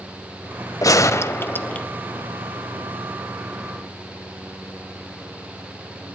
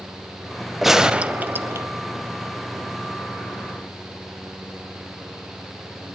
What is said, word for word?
(no speech)